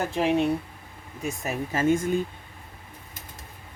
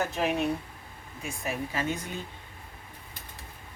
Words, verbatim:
joining this side, we can easily